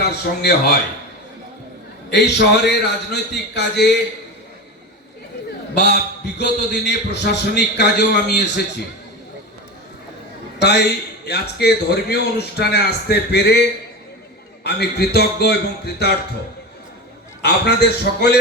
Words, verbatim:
তার সঙ্গে হয়। এই শহরে রাজনৈতিক কাজে বা বিগত দিনে প্রশাসনিক কাজেও আমি এসেছি, তাই আজকে ধর্মীয় অনুষ্ঠানে আসতে পেরে আমি কৃতজ্ঞ এবং কৃতার্থ। আপনাদের সকলে